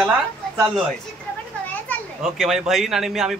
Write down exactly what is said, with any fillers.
चाललोय. ओके, माझी बहीण आणि मी आम्ही